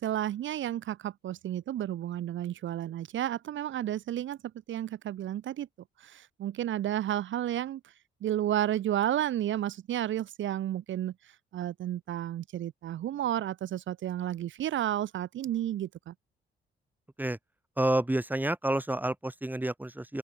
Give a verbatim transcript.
istilahnya yang Kakak posting itu berhubungan dengan jualan aja atau memang ada selingan seperti yang Kakak bilang tadi tuh? Mungkin ada hal-hal yang di luar jualan ya, maksudnya reels yang mungkin, eee, tentang cerita humor atau sesuatu yang lagi viral saat ini gitu, Kak? Oke, eee, biasanya kalau soal postingan di akun sosial